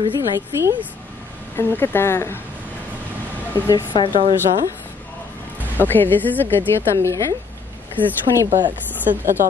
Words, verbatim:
I really like these. And look at that. Like they're five dollars off. Okay, this is a good deal también. Because it's twenty bucks. It's a dollar.